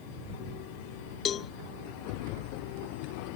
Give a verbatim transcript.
(no speech)